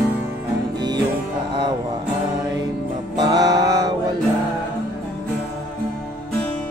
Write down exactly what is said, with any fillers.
ang iyong kaawa ay mapawala.